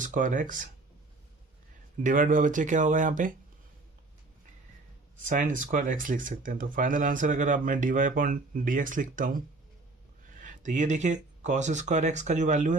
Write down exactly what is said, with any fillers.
Square x divide by बच्चे क्या होगा यहाँ पे साइन स्क्वायर एक्स लिख सकते हैं। तो फाइनल आंसर अगर आप मैं D Y upon D x लिखता हूँ तो ये देखिए कॉस स्क्वायर एक्स का जो वैल्यू है